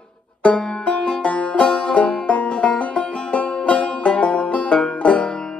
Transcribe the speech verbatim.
(no speech)